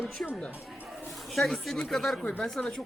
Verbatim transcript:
Uçuyorum da. Sen istediğin kadar koy. Ben sana çok